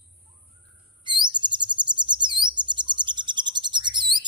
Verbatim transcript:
(no speech)